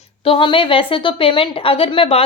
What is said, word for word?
तो हमें वैसे तो पेमेंट अगर मैं बात